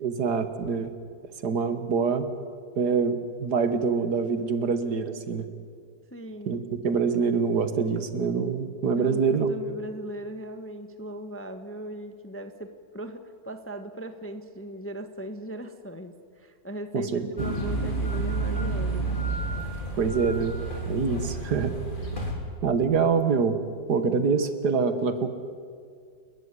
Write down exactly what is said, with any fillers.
Exato, né. Essa é uma boa, eh, vibe do da vida de um brasileiro, assim, né. Sim. Quem quem brasileiro não gosta disso, né, não não é É um brasileiro costume não. brasileiro realmente louvável e que deve ser pro passado pra frente de gerações de gerações. A Com receita de uma boa certa. Pois é, né, é isso. Ah, legal, meu. Pô, agradeço pela pela co